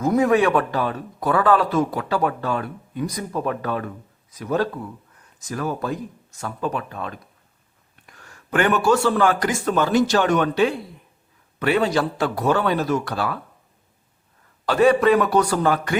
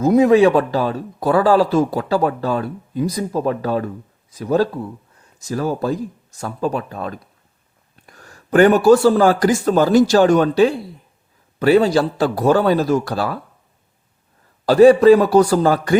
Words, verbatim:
భూమి వేయబడ్డాడు, కొరడాలతో కొట్టబడ్డాడు, హింసింపబడ్డాడు, చివరకు శిలువపై చంపబడ్డాడు. ప్రేమ కోసం నా క్రీస్తు మరణించాడు అంటే ప్రేమ ఎంత ఘోరమైనదో కదా. అదే ప్రేమ కోసం నా క్రీ